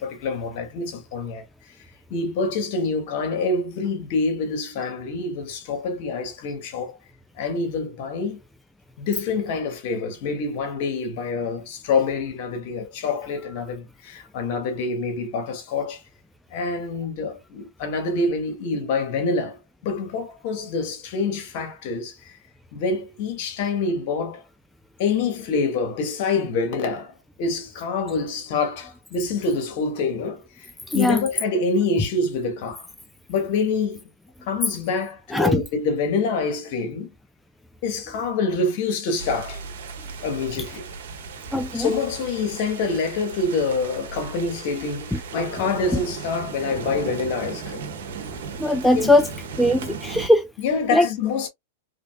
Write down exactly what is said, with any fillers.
particular model. I think it's a Pontiac. He purchased a new car, and every day with his family, he will stop at the ice cream shop and he will buy different kind of flavors. Maybe one day he'll buy a strawberry, another day a chocolate, another another day maybe butterscotch, and uh, another day when he, he'll buy vanilla. But what was the strange fact is, when each time he bought any flavor beside vanilla, his car will start. Listen to this whole thing. Huh? He Yeah. never had any issues with the car. But when he comes back to the with the vanilla ice cream, his car will refuse to start immediately. So Okay. much so he sent a letter to the company stating, "My car doesn't start when I buy vanilla ice cream." Well, that In, was crazy. yeah, that like, is the most.